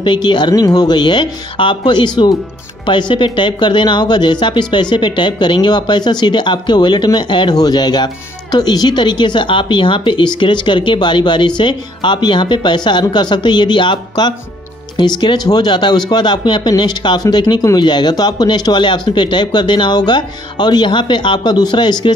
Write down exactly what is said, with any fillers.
रुपये की अर्निंग हो गई है। आपको इस पैसे पे टैप कर देना होगा। जैसे आप इस पैसे पे टैप करेंगे वह पैसा सीधे आपके वॉलेट में ऐड हो जाएगा। तो इसी तरीके से आप यहाँ पे स्क्रैच करके बारी बारी से आप यहाँ पे पैसा अर्न कर सकते हैं। यदि आपका स्क्रैच हो जाता है उसके बाद आपको यहाँ पे नेक्स्ट का ऑप्शन देखने को मिल जाएगा। तो आपको नेक्स्ट वाले ऑप्शन पे टैप कर देना होगा और यहाँ पे आपका दूसरा स्क्रैच